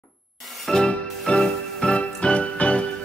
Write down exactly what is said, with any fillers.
(no speech)